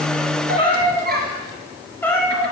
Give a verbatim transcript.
(no speech)